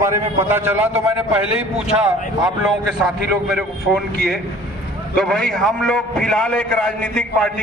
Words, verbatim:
बारे में पता चला तो मैंने पहले ही पूछा, आप लोगों के साथी लोग मेरे को फोन किए, तो भाई हम लोग फिलहाल एक राजनीतिक पार्टी